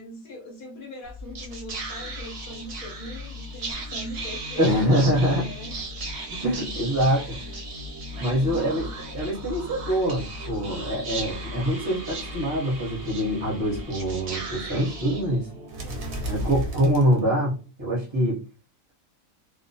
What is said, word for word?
Se o se o primeiro assunto não gostar, tem a opção do segundo, tem a opção do terceiro, né? Exato. Mas eu, é, é uma experiência boa, tipo, é, é, é ruim você estar acostumado a fazer tudo a dois com o pessoal e tudo, mas é, como não dá, eu acho que